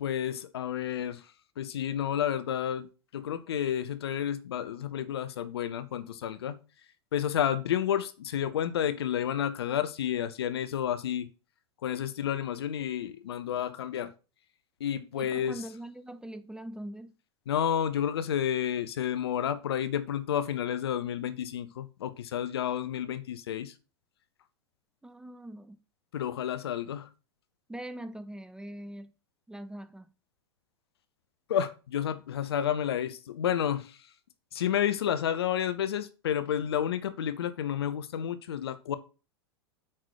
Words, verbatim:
Pues, a ver, pues sí, no, la verdad, yo creo que ese tráiler, es- va- esa película va a estar buena cuando salga. Pues, o sea, DreamWorks se dio cuenta de que la iban a cagar si hacían eso así, con ese estilo de animación y mandó a cambiar. Y ¿Y para cuándo pues, sale la película entonces? no, yo creo que se, se demora por ahí de pronto a finales de dos mil veinticinco o quizás ya dos mil veintiséis, Ah, no. pero ojalá salga. Ve, me antojé de ver la saga. Yo esa, esa saga me la he visto. Bueno, sí me he visto la saga varias veces, pero pues la única película que no me gusta mucho es la cuatro.